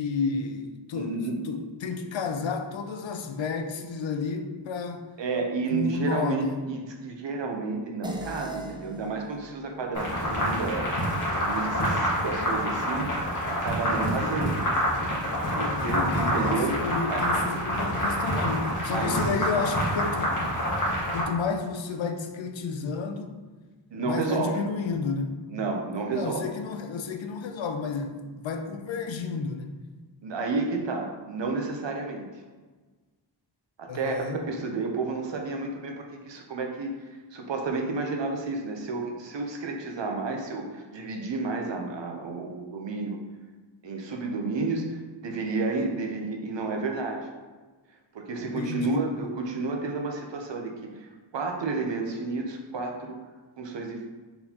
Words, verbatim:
E tu, tu tem que casar todas as vértices ali para É, e um nó, geralmente, né? e diz que geralmente não casa, entendeu? Ainda mais quando se usa quadratura, nessas situações assim, acaba não fazendo. Pelo que É, isso, entendeu? isso eu fico perplexo também. Só que isso daí eu acho que quanto, quanto mais você vai discretizando, Não mais vai resolve. diminuindo, né? Não, não Não, eu sei resolve. que não, eu sei que não resolve, mas vai convergindo, né? Aí é que tá, não necessariamente. Até a época que eu Aham. estudei, o povo não sabia muito bem por que que isso, como é que supostamente imaginava-se isso, né? Se eu, se eu discretizar mais, se eu dividir mais a- a- o, o domínio em subdomínios, deveria, ir- deveria, e não é verdade. Porque você Entendi. continua, eu continua tendo uma situação de que quatro elementos finitos, quatro funções